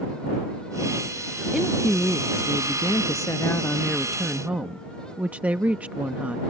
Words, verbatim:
In a few weeks they began to set out on their return home, which they reached one hot